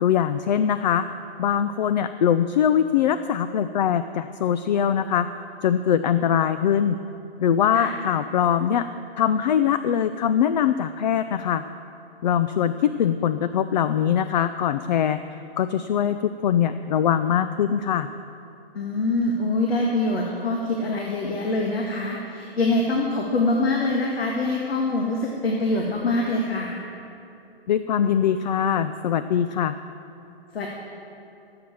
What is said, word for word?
ตัวอย่างเช่นนะคะบางคนเนี่ยหลงเชื่อวิธีรักษาแปลกๆจากโซเชียลนะคะจนเกิดอันตรายขึ้นหรือว่าข่าวปลอมเนี่ยทำให้ละเลยคำแนะนำจากแพทย์นะคะลองชวนคิดถึงผลกระทบเหล่านี้นะคะก่อนแชร์ก็จะช่วยให้ทุกคนเนี่ยระวังมากขึ้นค่ะอืมโอ้ยได้ประโยชน์ข้อคิดอะไรเยอะแยะเลยนะคะยังไงต้องขอบคุณมากๆเลยนะคะที่ให้ข้อมูลรู้สึกเป็นประโยชน์มากๆเลยค่ะด้วยความยินดีค่ะสวัสดีค่ะสวัส